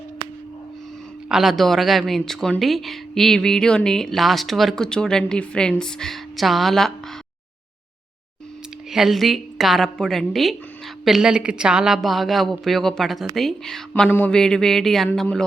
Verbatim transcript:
అలా దోరగా వేయించుకోండి. ఈ వీడియోని లాస్ట్ వరకు చూడండి ఫ్రెండ్స్. చాలా హెల్దీ కారప్పొడి అండి, పిల్లలకి చాలా బాగా ఉపయోగపడుతుంది. మనము వేడి వేడి అన్నంలో